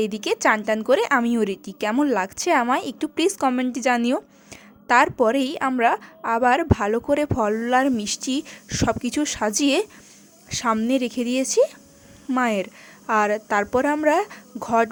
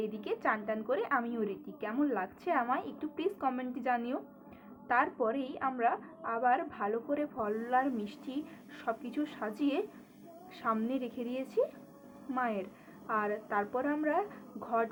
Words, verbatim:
এদিকে চান টান করে আমিও রেডি। কেমন লাগছে আমায় একটু প্লিজ কমেন্টে জানিও। তারপরেই আমরা আবার ভালো করে ফল আর মিষ্টি সব কিছু সাজিয়ে সামনে রেখে দিয়েছি মায়ের। আর তারপর আমরা ঘট